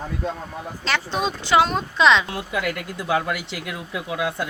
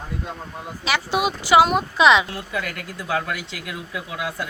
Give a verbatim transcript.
এত চমৎকার চমৎকার। এটা কিন্তু বারবারই চেকের উপরে করা আছে।